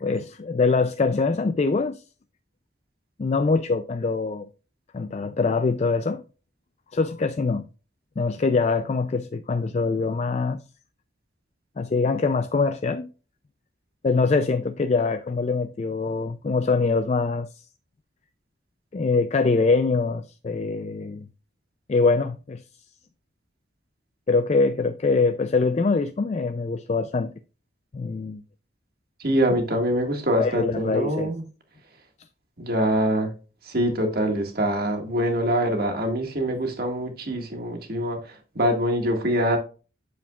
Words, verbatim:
Pues de las canciones antiguas, no mucho, cuando cantaba trap y todo eso. Eso sí casi no. Digamos que ya como que sí, cuando se volvió más, así digan que más comercial, pues no sé, siento que ya como le metió como sonidos más eh, caribeños. Eh, y bueno, pues creo que, creo que pues el último disco me, me gustó bastante. Mm, Sí, a mí también me gustó de bastante, las ¿no? raíces. Ya, sí, total, está bueno, la verdad. A mí sí me gusta muchísimo, muchísimo Bad Bunny. Yo fui a